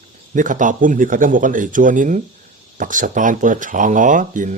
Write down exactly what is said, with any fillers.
นี่ขตาปุ่มที่ขัดกันบอกกันไอ้จวนนินตักสตานปนชางาดิน